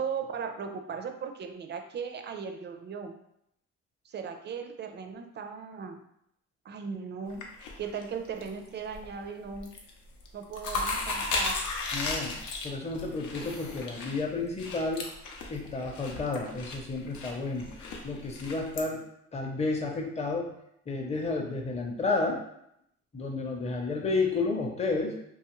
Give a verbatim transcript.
para preocuparse porque mira que ayer llovió. ¿Será que el terreno está... Ay, no. ¿Qué tal que el terreno esté dañado y no, no puedo descansar? No, por eso no te preocupes porque la vía principal está asfaltada. Eso siempre está bueno. Lo que sí va a estar tal vez afectado es desde, desde la entrada, donde nos dejaría el vehículo, a ustedes,